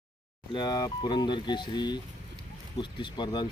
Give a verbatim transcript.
आपल्या पुरंदर केसरी कुस्ती स्पर्धांचं